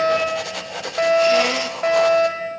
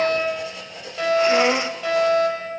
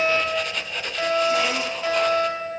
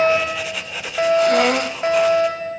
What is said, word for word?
(no speech)